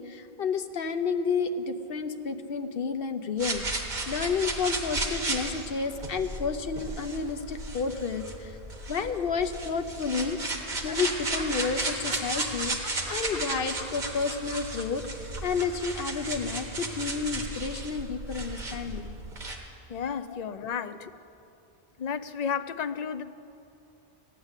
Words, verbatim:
Understanding the difference between real and real, learning from positive messages and questioning unrealistic portrayals. When watched thoughtfully, movies become mirrors of society and guides for personal growth and achieve everyday life with meaning, inspiration, and deeper understanding. Yes, you're right. Let's we have to conclude